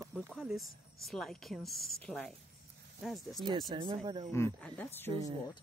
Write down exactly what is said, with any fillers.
we call this sliking slide. That's the sliking yes, I remember slide. That one. Mm. And that shows yeah. what?